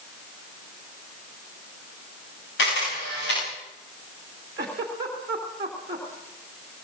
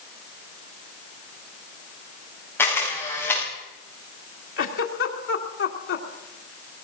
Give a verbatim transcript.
(no speech)